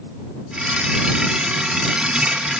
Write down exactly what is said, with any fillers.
(no speech)